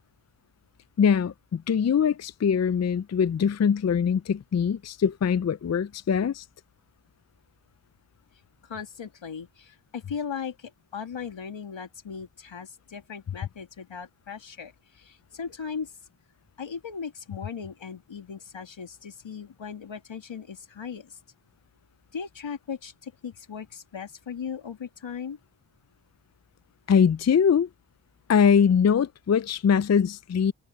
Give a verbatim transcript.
Now, do you experiment with different learning techniques to find what works best? Constantly. I feel like online learning lets me test different methods without pressure. Sometimes I even mix morning and evening sessions to see when retention is highest. Do you track which techniques works best for you over time? I do. I note which methods lead